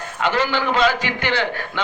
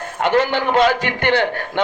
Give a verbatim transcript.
ಅದೊಂದು ನನಗೆ ಬಹಳ ಚಿಂತಿನ.